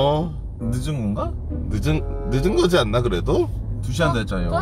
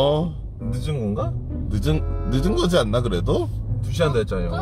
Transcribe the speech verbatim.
어? 늦은 건가? 늦은, 늦은 거지 않나 그래도? 두 시간 됐잖아요.